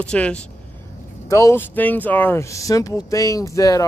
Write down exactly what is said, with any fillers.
Those things are simple things that are